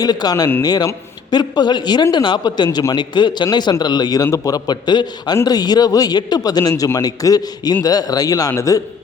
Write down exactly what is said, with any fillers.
ரயிலுக்கான நேரம் பிற்பகல் இரண்டு நாற்பத்தஞ்சு மணிக்கு சென்னை சென்ட்ரலில் இருந்து புறப்பட்டு அன்று இரவு எட்டு பதினஞ்சு மணிக்கு இந்த ரயிலானது